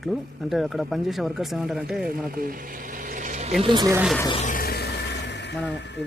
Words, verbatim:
అంటే అక్కడ పనిచేసే వర్కర్స్ ఏమంటారంటే మనకు ఎంట్రన్స్ లేదని చెప్తారు. మనం